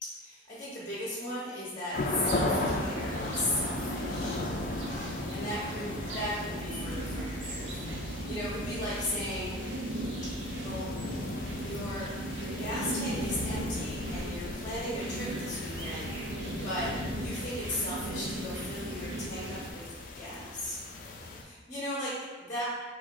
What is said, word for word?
I think the biggest one is that self-care is selfish. And that could, that could be for different. You know, it would be like saying, well, your, your gas tank is empty and you're planning a trip this weekend, but you think it's selfish to go fill your tank up with gas. You know, like that.